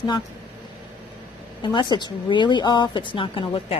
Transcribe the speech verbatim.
Not, unless it's really off, it's not going to look that